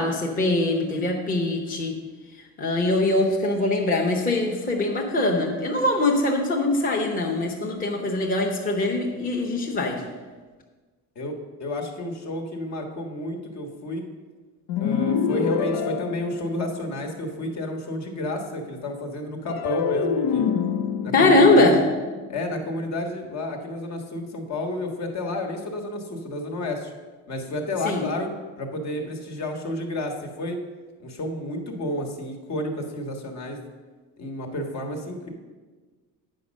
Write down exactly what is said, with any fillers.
C P M, teve a P I T, uh, e, e outros que eu não vou lembrar, mas foi, foi bem bacana. Eu não vou muito, sabe, eu não sou muito sair não, mas quando tem uma coisa legal a gente se programa e a gente vai. Eu, eu acho que um show que me marcou muito, que eu fui, uh, foi realmente, foi também um show do Racionais que eu fui, que era um show de graça, que eles estavam fazendo no Capão mesmo. Aqui, Caramba! É, na comunidade lá, aqui na Zona Sul de São Paulo, eu fui até lá, eu nem sou da Zona Sul, sou da Zona Oeste, mas fui até lá, Sim. claro, para poder prestigiar um show de graça, e foi um show muito bom, assim, icônico, assim, os Racionais, em uma performance incrível.